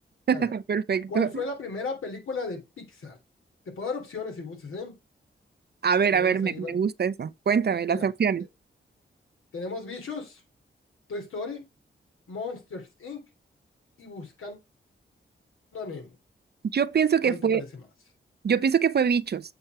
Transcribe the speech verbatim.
Perfecto. ¿Cuál fue la primera película de Pixar? Te puedo dar opciones si gustas, ¿eh? A ver, a ver, Tenemos me, me animal. gusta eso. Cuéntame las Mira, opciones. te- tenemos Bichos, Toy Story, Monsters inc y Buscan no Nemo. Yo pienso que ¿Cuál te fue, parece más? yo pienso que fue Bichos.